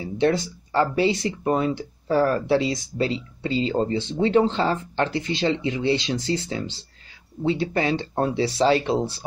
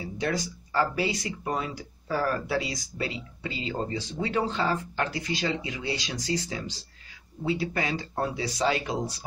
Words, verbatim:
There's a basic point uh, that is very pretty obvious. We don't have artificial irrigation systems. We depend on the cycles